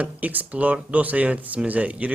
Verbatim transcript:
Explore dosya yöneticisimize giriyoruz.